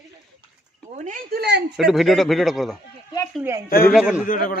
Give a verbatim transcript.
উনিই তুলে আনছে। একটু ভিডিওটা ভিডিওটা করে দাও। কে তুলে আনছে? ভিডিওটা করে